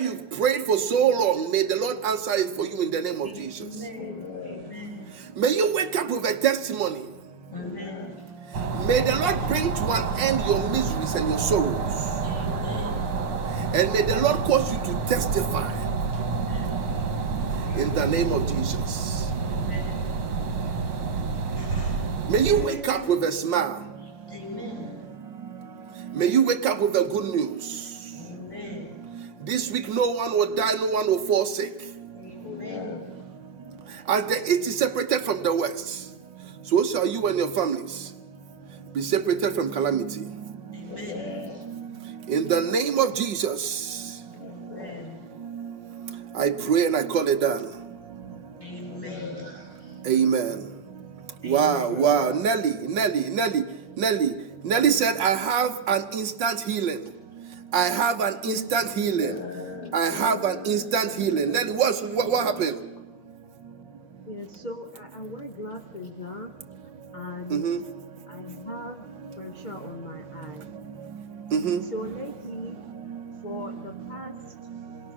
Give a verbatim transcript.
you've prayed for so long, may the Lord answer it for you in the name of Jesus. Amen. May you wake up with a testimony. Amen. May the Lord bring to an end your miseries and your sorrows. And may the Lord cause you to testify in the name of Jesus. Amen. May you wake up with a smile. Amen. May you wake up with a good news. This week, no one will die, no one will fall sick. Amen. As the east is separated from the west, so shall you and your families be separated from calamity. Amen. In the name of Jesus, amen, I pray and I call it done. Amen. Amen. Wow, wow. Nelly, Nelly, Nelly, Nelly. Nelly said, I have an instant healing. I have an instant healing. I have an instant healing. Nelly, what's, what, what happened? Yeah, so I, I wear glasses now, and mm-hmm. I have pressure on my eye. Mm-hmm. So lately, for the past